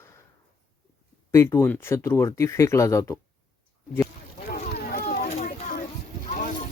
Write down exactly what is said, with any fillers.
पेटवून शत्रूवरती फेकला जातो. जे